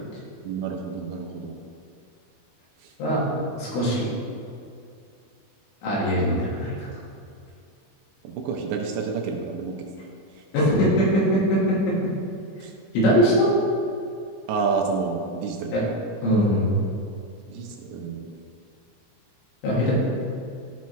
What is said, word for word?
なるほどなるほど。は少しありえるのではないかと。僕は左下じゃなければ何でも OK です。左下？ああ、そのデジタル。え、うん。デジタル。いや、左。